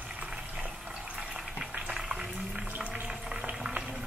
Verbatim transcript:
(no speech)